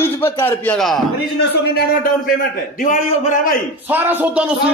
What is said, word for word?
रुपया का फ्रिज नौ सौ निन्यानवे डाउन पेमेंट है, दिवाली ऑफर है भाई, सारा सौदा